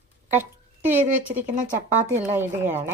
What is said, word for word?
Cut ചെയ്ത് വെച്ചിരിക്കുന്ന ചപ്പാത്തി എല്ലാം ഇടുകയാണ്.